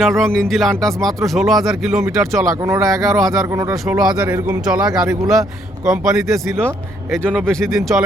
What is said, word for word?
রং ইঞ্জিল আনটাস মাত্র ষোলো হাজার কিলোমিটার চলা, কোনোটা এগারো হাজার কোনোটা ষোলো হাজার এরকম চলা গাড়িগুলা কোম্পানিতে ছিল, এই জন্য বেশি দিন চলে।